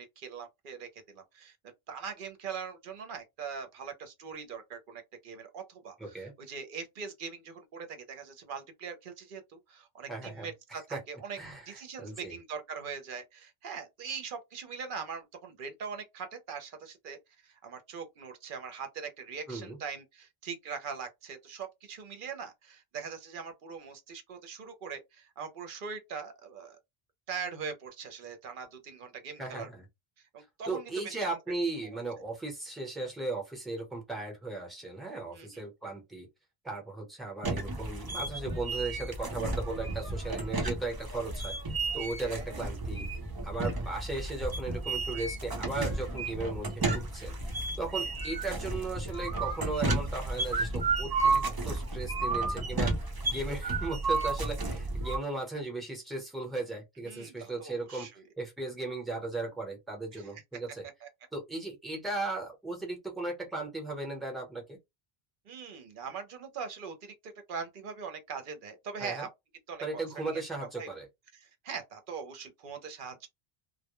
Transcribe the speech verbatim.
খেললাম, খে রেখে দিলাম। আ টানা গেম খেলার জন্য না একটা ভালো একটা স্টোরি দরকার কোন একটা গেমের। অথবা ওকে। ওই যে এফ পি এস গেমিং যখন করে থাকি দেখা যাচ্ছে মাল্টিপ্লেয়ার খেলছি যেহেতু অনেক হ্যাঁ, হ্যাঁ, হ্যাঁ। টিমমেটসরা থাকে, অনেক ডিসিশনস জি। মেকিং দরকার হয়ে যায়। হ্যাঁ? তো এই সবকিছু মিলে না আমার তখন ব্রেইনটাও অনেক খাটে। তার সাথে, সাথে আমার চোখ নড়ছে, আমার হাতের একটা রিঅ্যাকশন হুম। টাইম ঠিক রাখা লাগছে। তো সবকিছু মিলিয়ে না দেখা যাচ্ছে যে আমার পুরো মস্তিষ্ক হতে শুরু করে আমার পুরো শরীরটা আ টায়ার্ড হয়ে পড়ছে আসলে টানা দুই তিন ঘন্টা গেম হ্যাঁ, হ্যাঁ, খেলার হ্যাঁ। এবং তো তখন কিন্তু এই বেশ যে চমৎকার আপনি একটা ঘুম মানে আসে। অফিস শেষে আসলে অফিসে এরকম টায়ার্ড হয়ে আসছেন, হ্যাঁ? হুম, হুম। অফিসের ক্লান্তি। তারপর হচ্ছে আবার এরকম মাঝে, মাঝে বন্ধুদের সাথে কথাবার্তা বলে একটা সোশ্যাল এনার্জিও তো একটা খরচ হয়। তো ওইটার একটা ক্লান্তি। আবার বাসায় এসে যখন এরকম একটু রেস্ট নিয়ে আবার যখন গেমের মধ্যে ঢুকছেন, তখন এটার জন্য আসলে কখনো এমনটা হয় না যে আসলে অতিরিক্ত স্ট্রেস নিয়ে নিচ্ছেন কিংবা গেমের মধ্যে তো আসলে গেমও মাঝে, মাঝে বেশি স্ট্রেসফুল হয়ে যায়। ঠিক আছে? হুম, তা স্পেশালি তো হচ্ছে এরকম অবশ্যই। এফ পি এস গেমিং যারা, যারা করে তাদের জন্য। ঠিক আছে? তো এই যে এটা অতিরিক্ত কোনো একটা ক্লান্তি ভাব এনে দেয় না আপনাকে? হুম, আমার জন্য তো আসলে অতিরিক্ত একটা ক্লান্তি ভাবে অনেক কাজে দেয়। তবে হ্যাঁ, হ্যাঁ, হ্যাঁ। আপনি কিন্তু অনেক মানে এটা কনসার্নিং ঘুমাতে একটা সাহায্য কথাই করে। হ্যাঁ, তা তো অবশ্যই ঘুমাতে সাহায্য